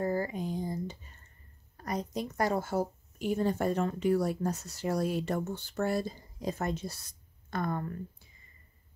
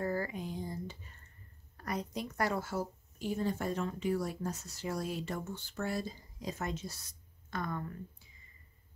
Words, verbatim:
and I think that'll help even if I don't do like necessarily a double spread. If I just um